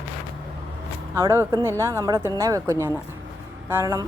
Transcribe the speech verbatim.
അവിടെ വെക്കുന്നില്ല, നമ്മുടെ തിണ്ണേ വെക്കും ഞാൻ. കാരണം